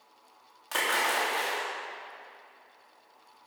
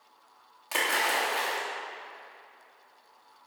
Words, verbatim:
(no speech)